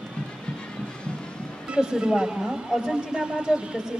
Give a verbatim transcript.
सुरुवातमा अर्जेन्टिनाबाट विकसित